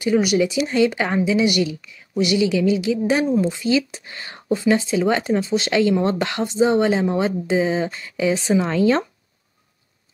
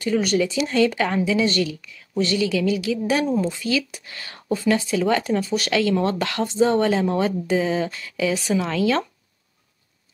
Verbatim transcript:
نحط له الجيلاتين هيبقى عندنا جيلي، وجيلي جميل جدا ومفيد وفي نفس الوقت ما فيهوش اي مواد حافظه ولا مواد صناعيه.